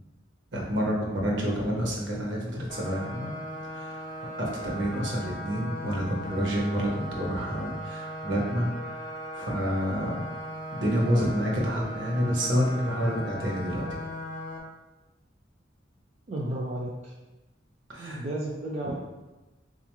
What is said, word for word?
لا، مرة ما اتمرنش، هو كمان أصلا جات عليا فترة ثانوية وقفت تمرين أصلا الاتنين، ولا كنت بروح جيم ولا كنت بروح ملاكمة. فالدنيا باظت معايا كده حبة يعني، بس هو تاني بحاول أرجع تاني دلوقتي. برافو عليك، لازم ترجع.